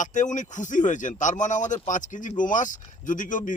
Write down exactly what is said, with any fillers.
তাতে উনি খুশি হয়েছেন। তার মানে আমাদের পাঁচ কেজি গোমাস যদি কেউ